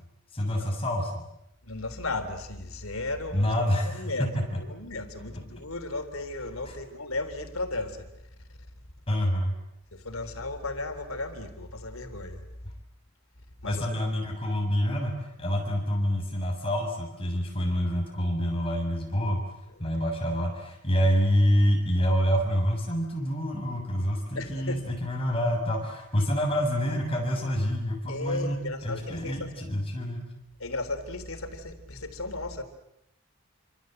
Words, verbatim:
Você dança salsa? Não danço nada, assim, zero Nada. movimento, movimento, sou muito duro, não tenho, não tenho, não levo jeito pra dança. Aham. Se eu for dançar, eu vou pagar, vou pagar mico, vou passar vergonha. Mas Essa minha amiga colombiana, ela tentou me ensinar salsa, porque a gente foi num evento colombiano lá em Lisboa, na embaixada lá, e aí e ela olhava pra mim e falou, você é muito duro, Lucas, você tem que, você tem que melhorar e tal. Você não é brasileiro, cadê a sua gíria? Eu falo, mas é é engraçado que eles têm essa, diferente, é diferente. é engraçado que eles têm essa perce- percepção nossa.